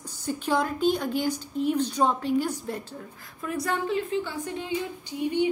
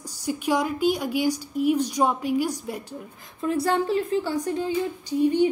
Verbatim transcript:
security against eavesdropping is better. For example, if you consider your T V